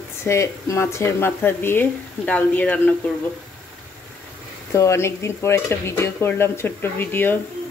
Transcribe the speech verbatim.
হচ্ছে মাছের মাথা দিয়ে ডাল দিয়ে রান্না করব। তো অনেক দিন পর একটা ভিডিও করলাম, ছোট্ট ভিডিও।